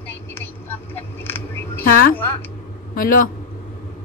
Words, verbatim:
Ha? Hello?